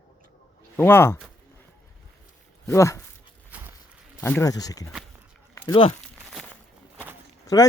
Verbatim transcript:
동아, 이리 와. 안 들어가, 저 새끼는. 이리 와. 들어가.